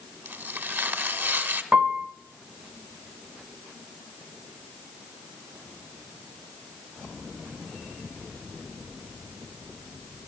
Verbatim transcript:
(no speech)